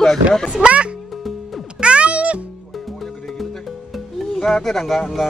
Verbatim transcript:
Belajar. Bah. Ai. Enggak, teh enggak enggak